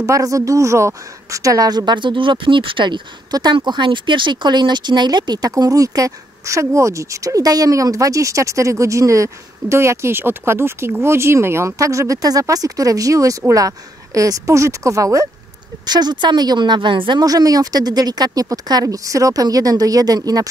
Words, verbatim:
Bardzo dużo pszczelarzy, bardzo dużo pni pszczelich. To tam, kochani, w pierwszej kolejności najlepiej taką rójkę przegłodzić, czyli dajemy ją dwadzieścia cztery godziny do jakiejś odkładówki, głodzimy ją, tak żeby te zapasy, które wzięły z ula, y, spożytkowały, przerzucamy ją na węzę, możemy ją wtedy delikatnie podkarmić syropem jeden do jeden i na